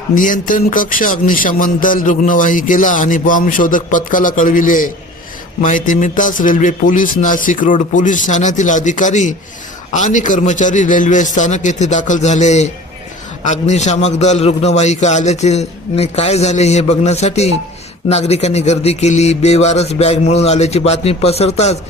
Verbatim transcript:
नियंत्रण कक्ष, अग्निशमन दल रुग्णवाहिकेला आणि बॉम्ब शोधक पथकाला कळविले. माहिती मिळताच railway police, Nashik road police ठाण्यातील अधिकारी आणि कर्मचारी रेल्वे स्थानक येथे दाखल झाले. अग्निशामक दल, रुग्णवाहिका आल्याचे काय झाले हे बघण्यासाठी नागरिकांनी गर्दी केली. बेवारस बॅग मिळून आल्याची बातमी पसरताच